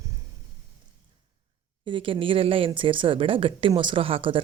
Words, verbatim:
ಇದಕ್ಕೆ ನೀರೆಲ್ಲ ಏನು ಸೇರಿಸೋದು ಬೇಡ, ಗಟ್ಟಿ ಮೊಸರು ಹಾಕೋದ್ರ